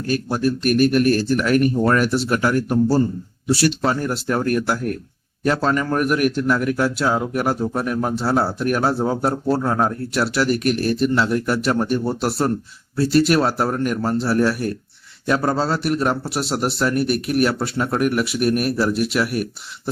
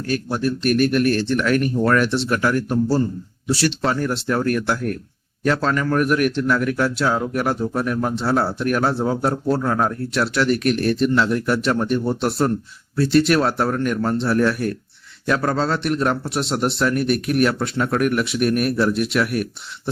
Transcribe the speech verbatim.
एक मधील तेली गली येथील ऐन हिवाळ्यातच गटारी तुंबून दूषित पाणी रस्त्यावर येत आहे. या पाण्यामुळे जर येथील नागरिकांच्या आरोग्याला धोका निर्माण झाला तर याला जबाबदार कोण राहणार ही चर्चा देखील येथील नागरिकांच्या मध्ये होत असून भीतीचे वातावरण निर्माण झाले आहे. या प्रभागातील ग्रामपंचायत सदस्यांनी देखील या प्रश्नाकडे लक्ष देणे गरजेचे आहे.